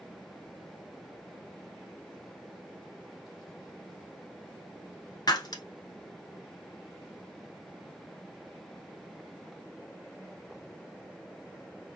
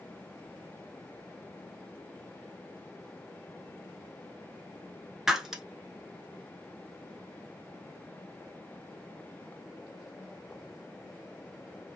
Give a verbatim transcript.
(no speech)